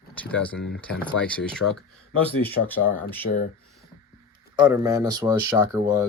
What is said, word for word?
two thousand ten Flag Series truck. Most of these trucks are, I'm sure. Utter Madness was, Shocker was.